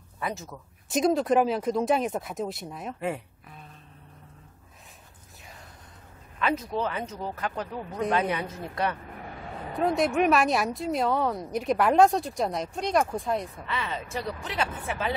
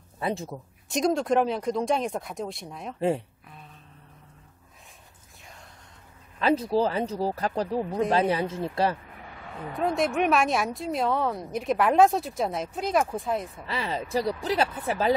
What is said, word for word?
안 주고. 지금도 그러면 그 농장에서 가져오시나요? 네. 아. 안 주고 안 주고 갖고도 물 네. 많이 안 주니까. 그런데 물 많이 안 주면 이렇게 말라서 죽잖아요. 뿌리가 고사해서. 아, 저거 뿌리가 파서 말라.